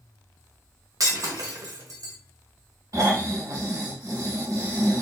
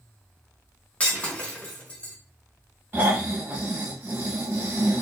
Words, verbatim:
(no speech)